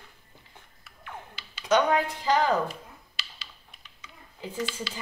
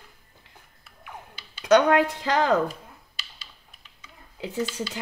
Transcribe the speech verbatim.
Alright, ho. It's just a